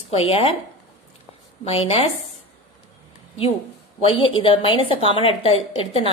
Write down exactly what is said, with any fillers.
square minus you Y இதை மைனஸை common எடுத்த எடுத்து